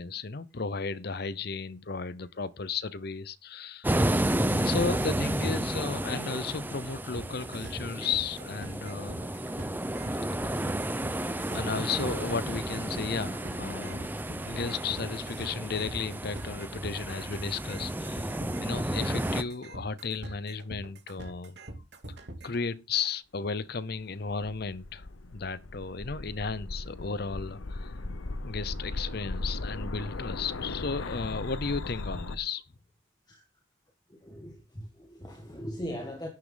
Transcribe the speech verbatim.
you know provide the hygiene, provide the proper service. So the thing is, uh, and also promote local cultures, and uh, and also what we can say, yeah, um, guest satisfaction directly impact on reputation, as we discussed. You know, effective hotel management uh, creates a welcoming environment that uh, you know enhance overall guest experience and build trust. So, uh, what do you think on this? See, another